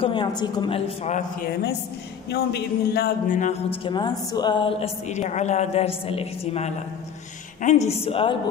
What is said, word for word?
يعطيكم ألف عافية مس. اليوم بإذن الله بدنا ناخذ كمان سؤال أسئلة على درس الاحتمالات. عندي السؤال